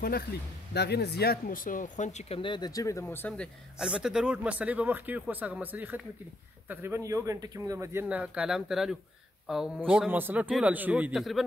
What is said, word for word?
ونخلي دا غینه زیات مو خوند چې کوم دی د ژمي د موسم دی البته د روډ مسلې به مخکې خو هغه مسلې ختم کړي تقریبا یو غنټه کې موږ د مدین نه کالام ته رالو او موسم روډ مسله ټول حل شوي دي تقریبا